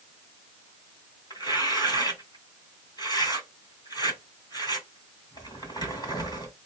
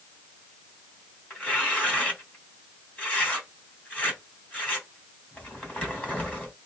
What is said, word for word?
(no speech)